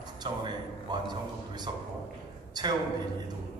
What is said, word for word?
국정원의 완성 정도 있었고 채용 비리도